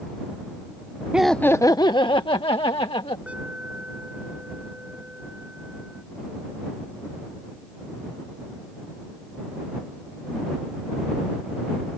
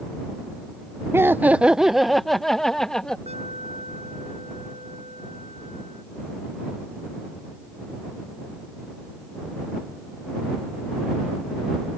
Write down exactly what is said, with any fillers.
(no speech)